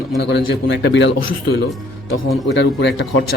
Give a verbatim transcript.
মনে করেন যে কোনো একটা বিড়াল অসুস্থ হইলো, তখন ওইটার উপরে একটা খরচা